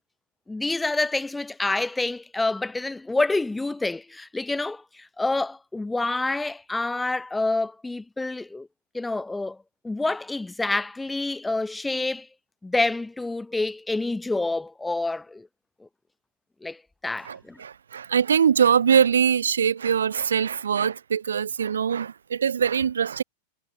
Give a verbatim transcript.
These are the things which I think, uh, but then what do you think? Like, you know, uh, why are uh, people, you know, uh, what exactly uh, shape them to take any job or like that? I think job really shape your self worth because you know it is very interesting